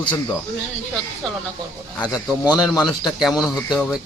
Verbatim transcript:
বলছেন তো? আচ্ছা, তো মনের মানুষটা কেমন হতে হবে?